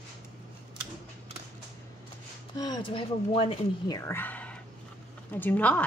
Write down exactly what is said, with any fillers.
Oh, do I have a one in here? I do not.